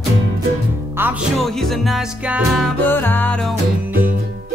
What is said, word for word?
I'm sure he's a nice guy, but I don't need